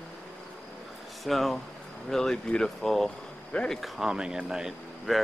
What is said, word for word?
So, really beautiful, very calming at night. Very